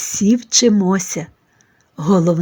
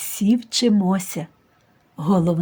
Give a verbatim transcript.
Всі вчимося. Головне